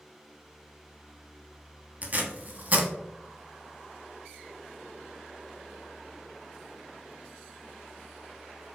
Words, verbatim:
(no speech)